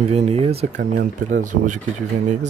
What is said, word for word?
Veneza, caminhando pelas ruas aqui de Veneza.